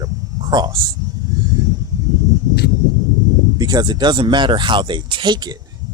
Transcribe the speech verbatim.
across. Because it doesn't matter how they take it.